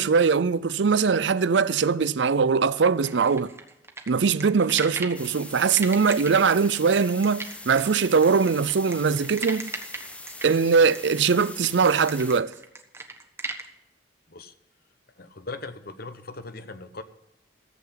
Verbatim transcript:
شويه ام كلثوم مثلا لحد دلوقتي الشباب بيسمعوها والاطفال بيسمعوها. مفيش بيت ما بيشتغلش فيه ام كلثوم، فحاسس ان هم يلام عليهم شويه ان هم ما عرفوش يطوروا من نفسهم ومن مزيكتهم ان الشباب بتسمعه لحد دلوقتي. بص احنا خد بالك، انا كنت بكلمك الفتره دي احنا بننقل